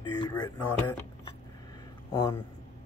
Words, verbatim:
dude written on it on